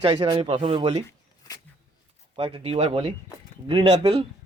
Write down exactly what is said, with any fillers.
চাইছেন আমি প্রথমে বলি, কয়েকটা ডিওয়ার বলি। Green Apple